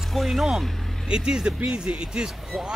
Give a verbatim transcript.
What's going on? It is busy, it is quiet.